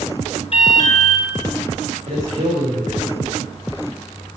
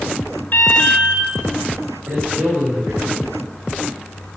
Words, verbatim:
Let's go a little bit.